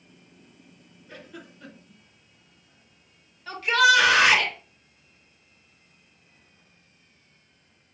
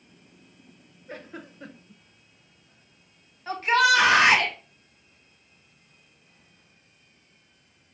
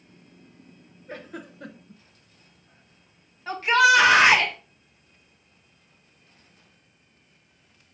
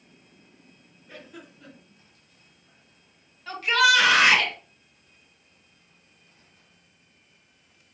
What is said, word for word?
Oh God!